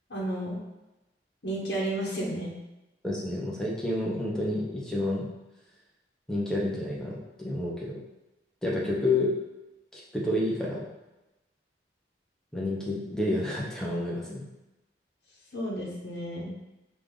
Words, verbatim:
あの、人気ありますよね。そうですね。もう最近は本当に一番人気あるんじゃないかなって思うけど。やっぱ曲聴くといいから、まあ、人気出るよなっては思いますね。そうですね。